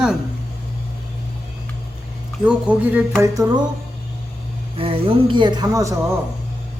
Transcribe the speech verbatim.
요 고기를 별도로 용기에 담아서